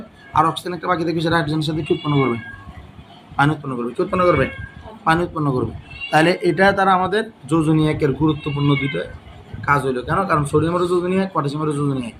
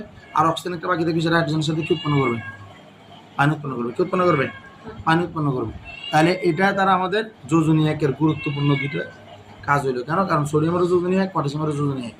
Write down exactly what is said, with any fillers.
আর oxygen একটা বাকি থাকবে, সেটা হাইড্রোজেনের সাথে কি উৎপন্ন করবে? পানি উৎপন্ন করবে। কি উৎপন্ন করবে? পানি উৎপন্ন করবে। তাহলে এটা তারা আমাদের যোজনী একের গুরুত্বপূর্ণ দুটো কাজ হইলো। কেন? কারণ সোডিয়ামেরও যোজনী এক, পটাশিয়ামেরও যোজনী এক।